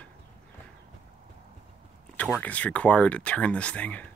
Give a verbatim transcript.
torque is required to turn this thing.